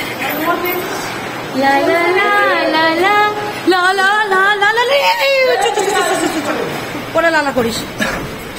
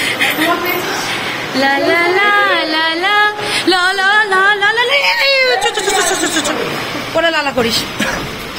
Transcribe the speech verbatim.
La la la la la la la la la la la. পরে লালা করিস।